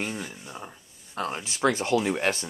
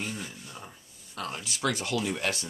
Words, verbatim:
and uh, I don't know, it just brings a whole new essence